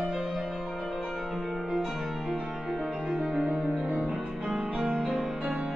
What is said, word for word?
(no speech)